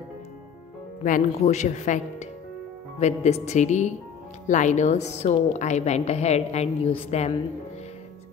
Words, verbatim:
Van Gogh effect with this three D liners, so I went ahead and used them.